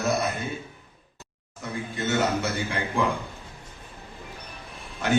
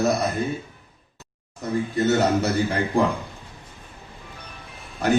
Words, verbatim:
आहे. वास्तविक केलं रामबाजी गायकवाड आणि